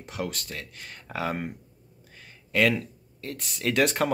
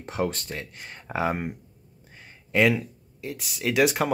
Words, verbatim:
post it. Um, and it's it does come